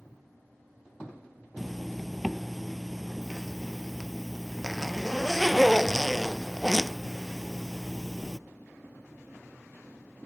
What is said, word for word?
(no speech)